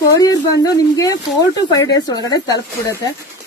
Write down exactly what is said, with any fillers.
Courier ಬಂದು ನಿಮ್ಗೆ four to five days ಒಳಗಡೆ ತಲುಪಿಬಿಡುತ್ತೆ.